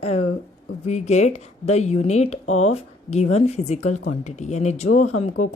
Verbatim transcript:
uh, we get the unit of given physical quantity, यानी जो हमको